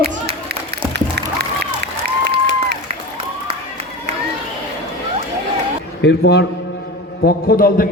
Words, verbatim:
এরপর পক্ষ দল থেকে